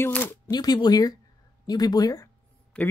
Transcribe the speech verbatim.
new people here. New people here.